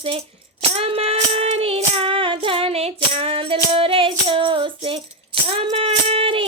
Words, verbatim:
જોશે, અમારી રાધાને ચાંદલો રે જોશે, અમારી